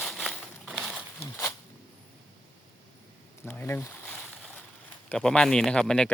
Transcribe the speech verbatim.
หน่อยนึงกับประมาณนี้นะครับบรรยากาศ